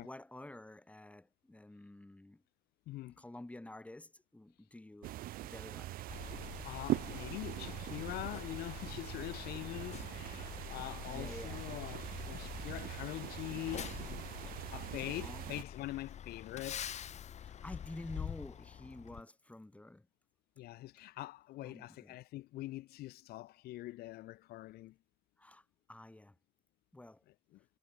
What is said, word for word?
What other uh, um, mm-hmm. Colombian artist do you really like? Uh, maybe Shakira, you know, she's really famous. Uh, also, yeah, yeah. uh, Shakira, Karol G, uh, Fate. Oh. Fate's one of my favorites. I didn't know he was from there. Yeah, he's. Uh, wait a second. I think we need to stop here the recording. Ah, yeah. Well.